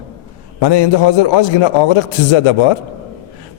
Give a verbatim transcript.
Mana endi hozir ozgina og'riq tizzada bor.